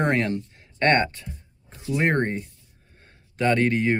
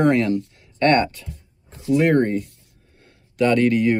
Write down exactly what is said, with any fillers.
at cleary dot e d u.